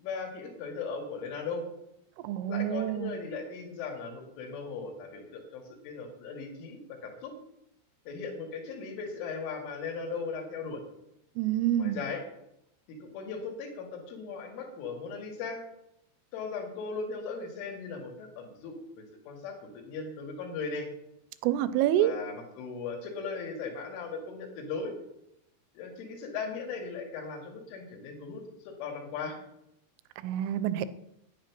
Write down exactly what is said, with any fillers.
Và ký ức thời thơ ấu của Leonardo. Lại có những Ồ! người thì lại tin rằng là nụ cười mơ hồ là biểu tượng cho sự kết hợp giữa lý trí và cảm xúc, thể hiện một cái triết lý về sự hài hòa mà Leonardo đang theo đuổi. Ngoài ra Ừm. ấy, thì cũng có nhiều phân tích còn tập trung vào ánh mắt của Mona Lisa, cho rằng cô luôn theo dõi người xem như là một phép ẩn dụ về sự quan sát của tự nhiên đối với con người này. Cũng hợp lý. Và mặc dù, ờ, chưa có lời giải mã nào được công nhận tuyệt đối, ờ, chính cái sự đa nghĩa này thì lại càng làm cho bức tranh trở nên cuốn hút suốt bao năm qua. À, mình hiểu